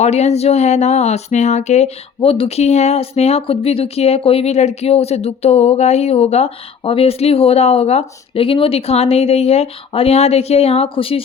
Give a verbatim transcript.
Audience जो है ना स्नेहा के वो दुखी हैं, स्नेहा खुद भी दुखी है। कोई भी लड़की हो उसे दुख तो होगा ही होगा, ऑब्वियसली हो रहा होगा, लेकिन वो दिखा नहीं रही है। और यहाँ देखिए यहाँ खुशी